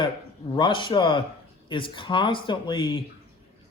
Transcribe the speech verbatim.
that Russia is constantly